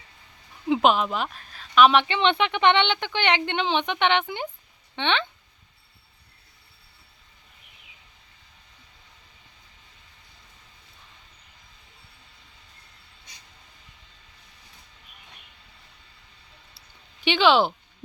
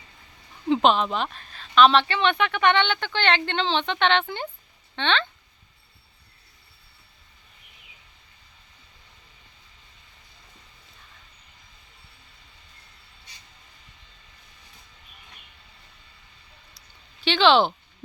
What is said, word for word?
বাবা, আমাকে মশা তাড়ালে তো কই একদিনও মশা তাড়াসনিস? হ্যাঁ, কি গো?